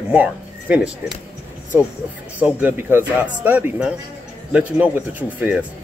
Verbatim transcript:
Mark, finished it. So, so good because I studied, man. Let you know what the truth is.